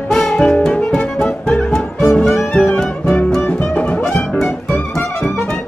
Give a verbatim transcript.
(no speech)